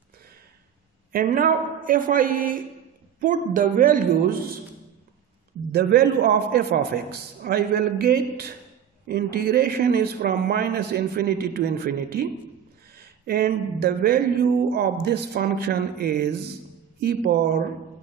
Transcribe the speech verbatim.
And now if I put the values, the value of f of x, I will get integration is from minus infinity to infinity, and the value of this function is e power